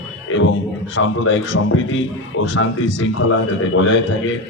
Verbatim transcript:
এবং সাম্প্রদায়িক সম্প্রীতি ও শান্তি শৃঙ্খলা যাতে বজায় থাকে